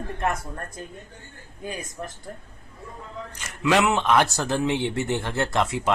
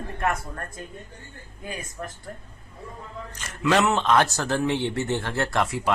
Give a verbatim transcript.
विकास होना चाहिए, ये स्पष्ट है। मैम आज सदन में ये भी देखा गया काफी